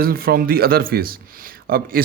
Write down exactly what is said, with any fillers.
from the other face. अब इस